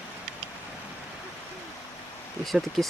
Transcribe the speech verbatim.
И все-таки